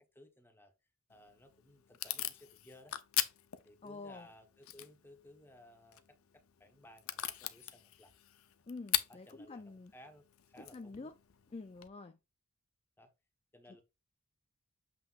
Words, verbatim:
các thứ, cho nên là uh, nó cũng thỉnh thoảng nó sẽ bị dơ đó. Thì cứ uh, cứ cứ cứ cứ uh, cách cách khoảng ba ngày cho rửa sân một lần. Ừ, đấy cũng cần khá, khá cũng cần nước. Ừ, đúng rồi. Đó, cho nên